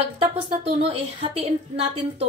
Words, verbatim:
Pag tapos na to, no, eh, hatiin natin to